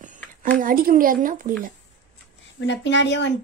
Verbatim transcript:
அங்க அடிக்க முடியாதுன்னா புரியல. நான் பின்னாடியே வந்து